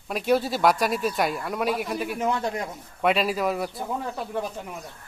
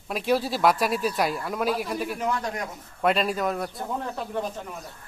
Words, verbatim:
মানে কেউ যদি বাচ্চা নিতে চায় আনুমানিক এখান থেকে নেওয়া যাবে এখন কয়টা নিতে পারবে বাচ্চা? এখন একটা দুটো বাচ্চা নেওয়া যাবে।